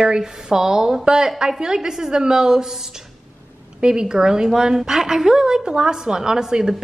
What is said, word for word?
very fall, but I feel like this is the most maybe girly one. But I really like the last one, honestly, the